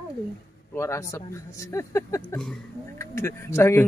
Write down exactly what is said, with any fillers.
Keluar asap. Saking